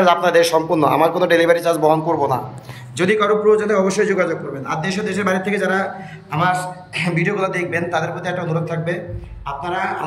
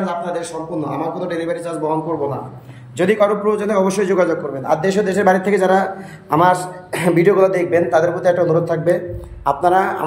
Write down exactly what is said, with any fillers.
আপনাদের সম্পূর্ণ, আমার কোনো ডেলিভারি চার্জ বহন করব না। যদি কারো প্রয়োজনে অবশ্যই যোগাযোগ করবেন। আর দেশে দেশের বাইরে থেকে যারা আমার ভিডিওগুলো দেখবেন তাদের প্রতি একটা অনুরোধ থাকবে, আপনারা